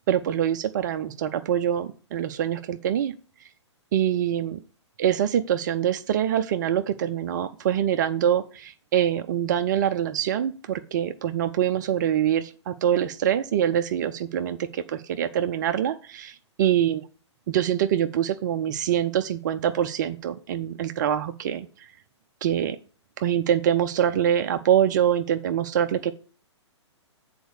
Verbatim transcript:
pero pues lo hice para demostrar apoyo en los sueños que él tenía. Y esa situación de estrés al final lo que terminó fue generando eh, un daño en la relación porque pues no pudimos sobrevivir a todo el estrés y él decidió simplemente que pues quería terminarla y yo siento que yo puse como mi ciento cincuenta por ciento en el trabajo que, que pues intenté mostrarle apoyo, intenté mostrarle que